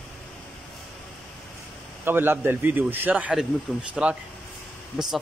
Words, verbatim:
قبل لا ابدا الفيديو والشرح اريد منكم اشتراك بالصفحه